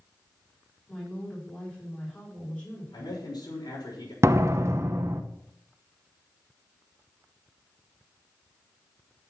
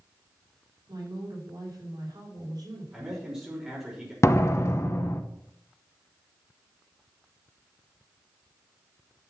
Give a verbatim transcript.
My mode of life and my hovel was uniform. I met him soon after he got...